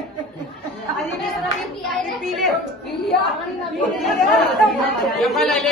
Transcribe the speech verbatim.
पीले